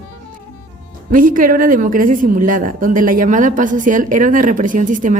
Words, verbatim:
México era una democracia simulada, donde la llamada paz social era una represión sistemática